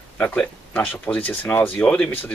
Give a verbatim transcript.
Dakle, naša pozicija se nalazi ovdje, mi sad